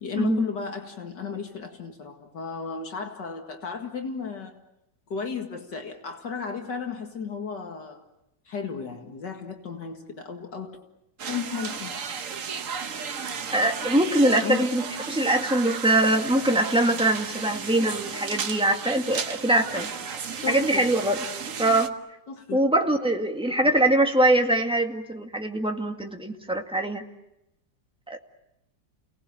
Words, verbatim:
يا اما كله بقى اكشن. انا ماليش في الاكشن بصراحه، فمش عارفه ت- تعرفي فيلم آه، كويس بس اتفرج عليه فعلا احس ان هو حلو، يعني زي حاجات توم هانكس كده او او توم هانكس. آه، ممكن الافلام، انت ما بتحبيش الاكشن بس آه، ممكن افلام مثلا شبه فينوم، الحاجات دي عارفه انت اكيد عارفه. الحاجات دي حلوه برضه. اه. بصي وبرضه الحاجات القديمه شويه زي هاري بوتر والحاجات دي برضه ممكن تبقي انت اتفرجت عليها.